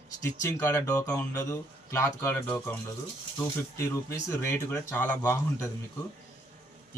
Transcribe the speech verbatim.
Stitching కాడ డోకా ఉండదు, క్లాత్ కాడ డోకా ఉండదు. టూ ఫిఫ్టీ రూపీస్ రేటు కూడా చాలా బాగుంటుంది మీకు.